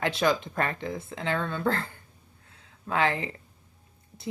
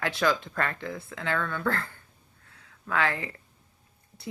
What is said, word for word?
I'd show up to practice, and I remember my